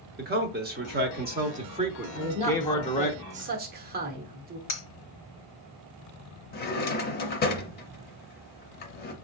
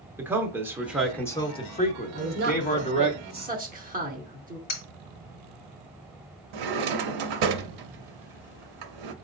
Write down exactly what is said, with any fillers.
The compass, which I consulted frequently, gave our direct... Such kind.